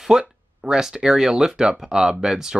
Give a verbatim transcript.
footrest area lift-up uh, bed storage.